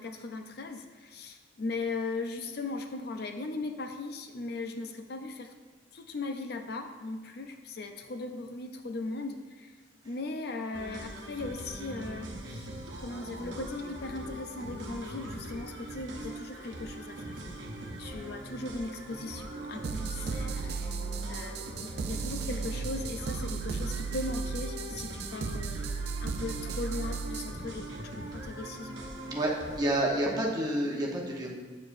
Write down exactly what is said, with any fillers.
quatre-vingt-treize. Mais euh, justement, je comprends, j'avais bien aimé Paris, mais je ne me serais pas vue faire toute ma vie là-bas non plus. C'est trop de bruit, trop de monde. Mais euh, après, il y a aussi euh, comment dire, le côté hyper intéressant des grandes villes, justement, ce côté où il y a toujours quelque chose à faire. Tu as toujours une exposition, un concert, euh, il y a toujours quelque chose, et ça, c'est quelque chose qui peut manquer si tu pars euh, un peu trop loin du centre-ville. Je comprends ta décision. Ouais, il n'y a, y a pas de, y a pas de lieu.